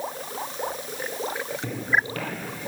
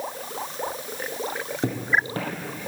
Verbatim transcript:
(no speech)